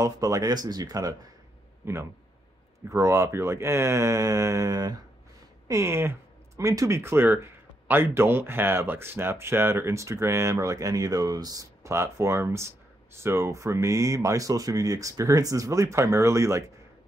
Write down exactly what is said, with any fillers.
But like I guess as you kind of, you know, grow up, you're like, eh, eh. I mean, to be clear, I don't have like Snapchat or Instagram or like any of those platforms. So for me, my social media experience is really primarily like